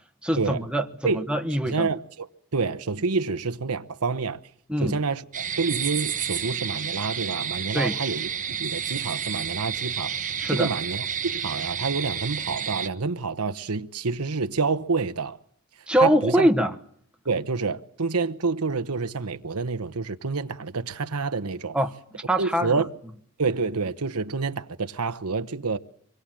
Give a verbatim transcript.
是怎么对，个怎么个意味上的？首先首对，首屈一指是从两个方面。首先嗯，来说，菲律宾首都是马尼拉，对吧？马尼拉对，它有一个自己的机场是马尼拉机场。这个是的，马尼拉机场呀，它有两根跑道，两根跑道是其实是交汇的，它交不像。汇的对，就是中间就就是就是像美国的那种，就是中间打了个叉叉的那种。哦，叉叉是吧？和嗯对对对，就是中间打了个叉，和这个